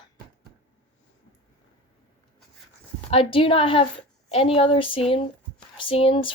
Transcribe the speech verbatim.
I do not have any other scene scenes